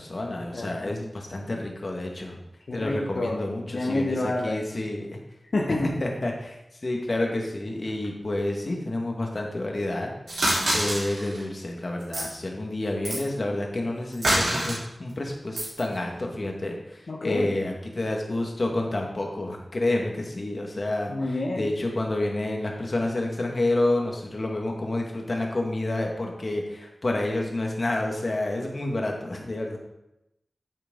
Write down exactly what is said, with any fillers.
Zona, o sea, es bastante rico, de hecho. Qué Te lo recomiendo rico. mucho si vienes aquí, Bienvenido. sí. Sí, claro que sí. Y pues sí, tenemos bastante variedad eh, de dulces, la verdad. Si algún día vienes, la verdad que no necesitas un, pres- un presupuesto tan alto, fíjate. Ok, Eh, aquí te das gusto con tan poco, créeme que sí. O sea, muy de bien. hecho, cuando vienen las personas del extranjero, nosotros lo vemos como disfrutan la comida porque para ellos no es nada, o sea, es muy barato, de verdad.